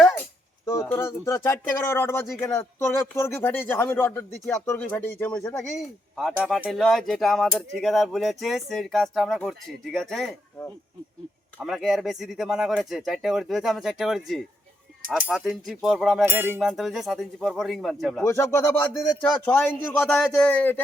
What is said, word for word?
তো তোরা তোরা চারটে করে রড বাজি কেন তোর তোর কি ফাটিয়েছে আমি রড দিচ্ছি আর তোর কি ফাটিয়েছে মনে নাকি ফাটাফাটি লয় যেটা আমাদের ঠিকাদার বলেছে সেই কাজটা আমরা করছি ঠিক আছে আমরা কি আর বেশি দিতে মানা করেছে চারটে করে দিয়েছে আমরা চারটে করেছি আর সাত ইঞ্চি পর পর আমরা রিং বাঁধতে বলছি সাত ইঞ্চি পর পর রিং বাঁধছি আমরা ওইসব কথা বাদ দিতে ছয় ইঞ্চির কথা হয়েছে এটা